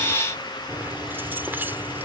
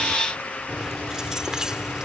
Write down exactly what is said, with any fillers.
(no speech)